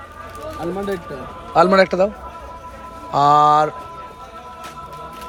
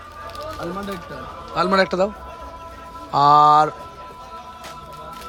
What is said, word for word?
Almond একটা almond একটা দাও। আর